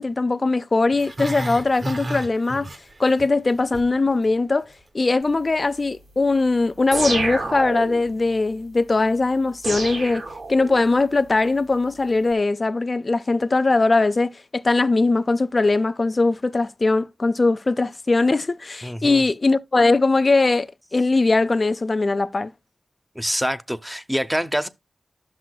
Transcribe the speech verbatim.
sentirte un poco mejor y te cerras otra vez con tus problemas, con lo que te esté pasando en el momento. Y es como que así un, una burbuja, ¿verdad? De, de, de todas esas emociones que, que no podemos explotar y no podemos salir de esa, porque la gente a tu alrededor a veces está en las mismas, con sus problemas, con su frustración, con sus frustraciones, Ujú. y, y no podés como que eh, lidiar con eso también a la par. Exacto. Y acá en casa